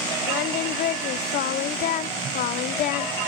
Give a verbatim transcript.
London Bridge is falling down, falling down.